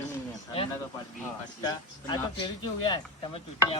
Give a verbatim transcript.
આ તો પેલું કેવું ગયા તમે ચૂંટણી